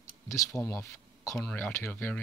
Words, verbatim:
this form of coronary arterial variant